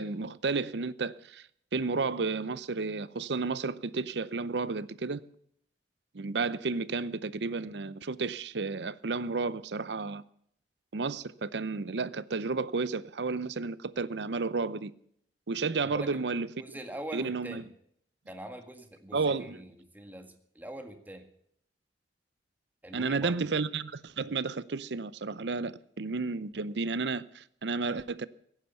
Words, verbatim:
مختلف ان انت فيلم رعب مصري، خصوصا ان مصر ما بتنتجش افلام رعب قد كده. من بعد فيلم كامب تقريبا ما شفتش افلام رعب بصراحه في مصر. فكان لا كانت تجربه كويسه، بيحاول مثلا نكتر من اعمال الرعب دي، ويشجع هو ده برضو كان المؤلفين الجزء الاول ان هم. والتاني. كان عمل جزء اه جزئين والله. من الفيل الازرق، الاول والتاني، انا حلوين ندمت برضه. فعلا ان انا دخلت ما دخلتوش سينما بصراحه. لا لا، فيلمين جامدين يعني. انا انا ما